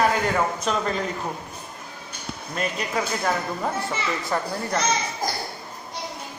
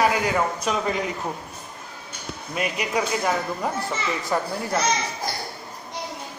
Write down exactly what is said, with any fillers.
जाने दे रहा हूँ, चलो पहले लिखो, मैं एक एक करके जाने दूंगा, सबको एक साथ में नहीं जाने दूंगा।